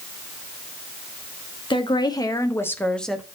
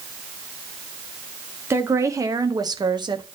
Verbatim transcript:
Their grey hair and whiskers,